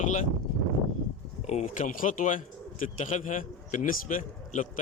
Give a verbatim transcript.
وكم خطوة تتخذها بالنسبة للطيران.